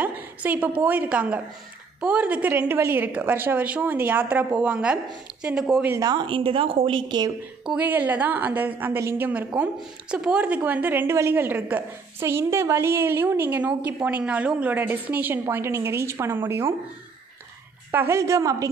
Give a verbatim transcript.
So இப்போ போயிருக்காங்க. போகிறதுக்கு ரெண்டு வழி இருக்குது. வருஷ வருஷம் இந்த யாத்ரா போவாங்க. ஸோ இந்த கோவில் தான், இந்த தான் ஹோலி கேவ், குகைகளில் தான் அந்த அந்த லிங்கம் இருக்கும். ஸோ போகிறதுக்கு வந்து ரெண்டு வழிகள் இருக்குது. ஸோ இந்த வழியிலையும் நீங்கள் நோக்கி போனீங்கனாலும் உங்களோட டெஸ்டினேஷன் பாயிண்ட்டை நீங்கள் ரீச் பண்ண முடியும். பஹல்கம் அப்படிங்கிற